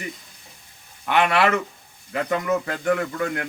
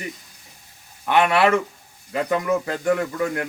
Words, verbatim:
ఆనాడు గతంలో పెద్దలు ఇప్పుడు